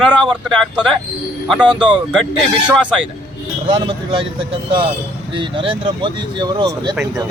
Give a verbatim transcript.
ಪುನರಾವರ್ತನೆ ಆಗ್ತದೆ ಅನ್ನೋ ಒಂದು ಗಟ್ಟಿ ವಿಶ್ವಾಸ ಇದೆ. ಪ್ರಧಾನಮಂತ್ರಿಗಳಾಗಿರ್ತಕ್ಕಂಥ ಶ್ರೀ ನರೇಂದ್ರ ಮೋದಿಜಿಯವರು